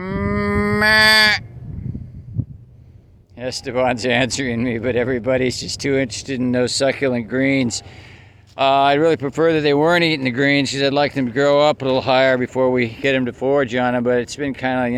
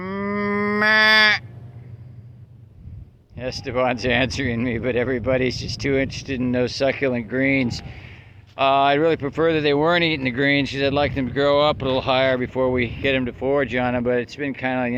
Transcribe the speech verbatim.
Esteban's answering me, but everybody's just too interested in those succulent greens. Uh, I really prefer that they weren't eating the greens because I'd like them to grow up a little higher before we get them to forage on them, but it's been kind of, you